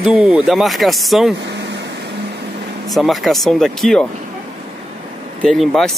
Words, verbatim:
Do, da marcação, essa marcação daqui, ó, tem ali embaixo.